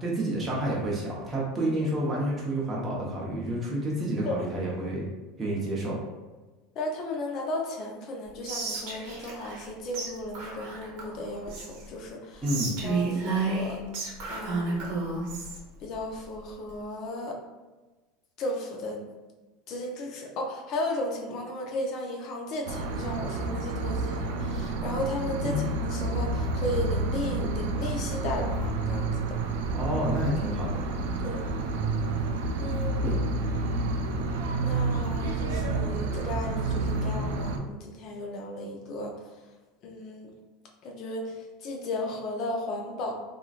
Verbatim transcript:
对自己的伤害也会小。他不一定说完全出于环保的考虑，就是出于对自己的考虑，他也会愿意接受。但是他们能拿到钱，可能就像你说的，他正好是进入了那个项目的要求，就是嗯，比较符合，Streetlight嗯，Chronicles. 比较符合政府的资金支持。哦，还有一种情况，他们可以向银行借钱，就像我说的那些投资银行，然后他们借钱的时候可以零利零利息贷款这样子的。哦，那还挺好的。对，嗯，那就是这个案例就是这样的。我们今天又聊了一个，嗯，感觉既结合了环保。